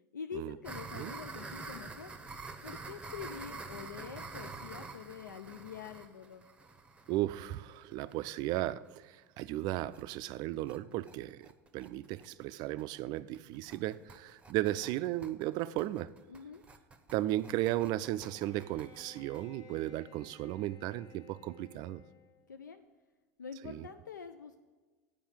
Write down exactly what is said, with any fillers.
Y dicen que los aliviar el dolor. Uf, la poesía ayuda a procesar el dolor porque permite expresar emociones difíciles de decir en- de otra forma. También crea una sensación de conexión y puede dar consuelo mental en tiempos complicados. Qué bien. Lo Sí. importante es buscar